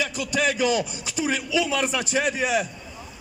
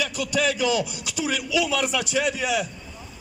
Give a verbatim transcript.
jako tego, który umarł za ciebie.